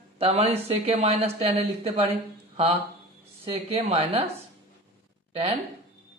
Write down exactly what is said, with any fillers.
তার মানে সেকে মাইনাস ট্যান এ লিখতে পারি। হ্যাঁ, সেকে মাইনাস ট্যান